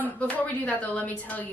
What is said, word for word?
Um, before we do that though, let me tell you